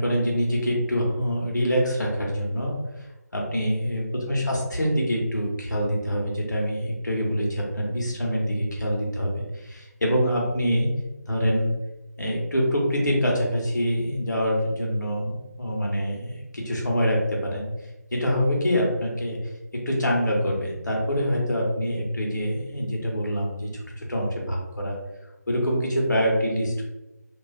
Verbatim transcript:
করেন যে নিজেকে একটু হ রিল্যাক্স রাখার জন্য আপনি এ প্রথম এ স্বাস্থ্যের দিকে একটু খেয়াল দিতে হবে। যেটা আমি একটু আগে বলেছি আপনার বিশ্রামের দিকে খেয়াল দিতে হবে। এবং আপনি ধরেন এ একটু প্রকৃতির কাছাকাছি যাওয়ার জন্য ও মানে কিছু সময় রাখতে পারেন। যেটা হবে কি আপনাকে একটু চাঙ্গা করবে। তারপরে হয়তো আপনি একটু ওই যে যেটা বললাম যে ছোট, ছোট অংশে ভাগ করা। ঐরকম কিছু priority list